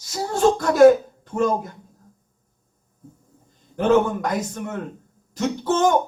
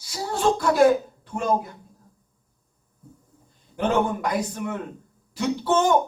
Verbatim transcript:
신속하게 돌아오게 합니다. 여러분, 말씀을 듣고